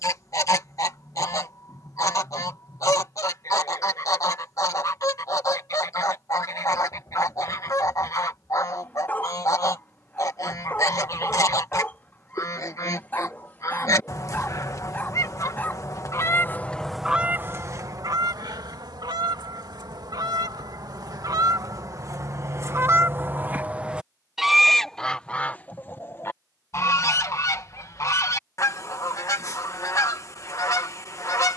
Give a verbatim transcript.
(no speech)